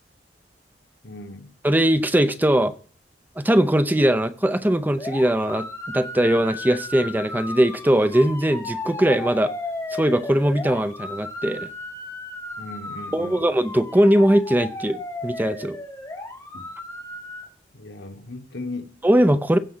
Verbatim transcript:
うん。それ行くと行くと、あ、多分この次だろうな、こあ、多分この次だろうな、だったような気がして、みたいな感じで行くと、全然じゅっこくらいまだ、そういえばこれも見たわ、みたいなのがあって、うんうんう応募がもうどこにも入ってないっていう、見たやつを。ん。いや、本当に、そういえばこれ